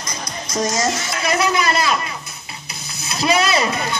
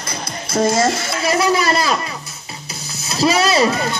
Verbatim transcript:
对呀。这个上来了，九。